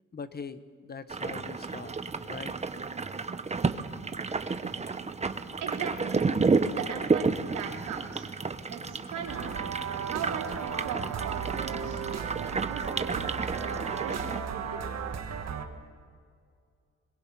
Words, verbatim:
But hey, that's how it started, right? Exactly. It's the effort that counts. It's funny how much we talk about rules but most people don't follow them.